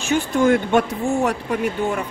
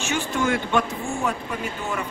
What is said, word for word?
Чувствует ботву от помидоров.